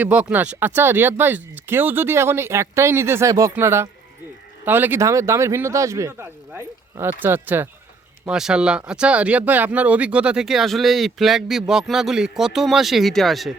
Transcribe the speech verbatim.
বকনা। আচ্ছা রিয়াদ ভাই, কেউ যদি এখন একটাই নিতে চায় বকনাটা, তাহলে কি দামের দামের ভিন্নতা আসবে? আচ্ছা আচ্ছা, মাশাআল্লাহ। আচ্ছা রিয়াদ ভাই, আপনার অভিজ্ঞতা থেকে আসলে এই ফ্ল্যাগ বি বকনাগুলি কত মাসে হিটে আসে?